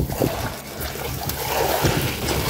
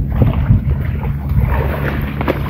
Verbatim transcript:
(no speech)